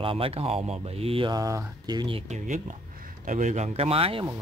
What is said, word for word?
là mấy cái hồ mà bị uh, chịu nhiệt nhiều nhất nè, tại vì gần cái máy mọi người